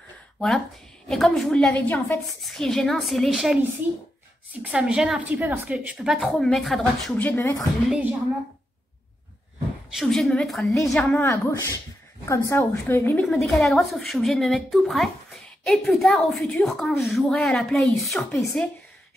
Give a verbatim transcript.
Voilà. Et comme je vous l'avais dit, en fait, ce qui est gênant, c'est l'échelle ici. C'est que ça me gêne un petit peu parce que je peux pas trop me mettre à droite. Je suis obligée de me mettre légèrement. Je suis obligée de me mettre légèrement à gauche. Comme ça, où je peux limite me décaler à droite, sauf que je suis obligée de me mettre tout près. Et plus tard, au futur, quand je jouerai à la Play sur P C,